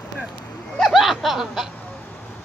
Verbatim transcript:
(no speech)